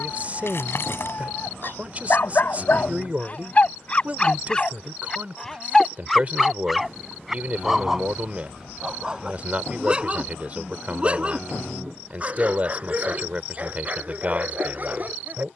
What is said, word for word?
It's saying that consciousness of superiority will lead to further conquest. And persons of worth, even if only mortal men, must not be represented as overcome by laughter, and still less must such a representation of the gods be allowed.